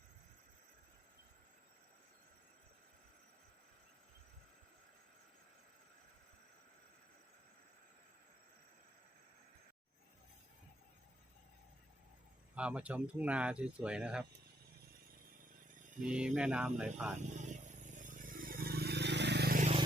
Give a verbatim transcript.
พามาชมทุ่งนาสวยๆนะครับมีแม่น้ำไหลผ่าน